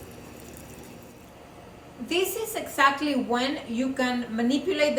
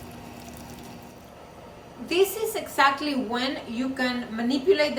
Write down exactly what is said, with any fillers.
This is exactly when you can manipulate the